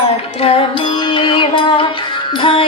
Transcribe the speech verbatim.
अथमेवा